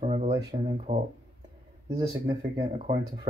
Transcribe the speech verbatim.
from Revelation, end quote. This is significant according to